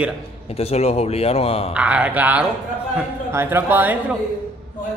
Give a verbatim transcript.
Entonces los obligaron a... Ah, claro, a entrar para adentro.